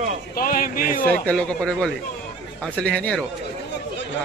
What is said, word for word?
Todos en vivo. Perfecto, loco por el boli. Hace el ingeniero.